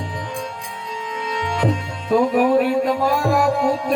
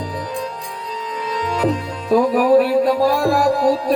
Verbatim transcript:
તો ગૌરી તમારા પુત્ર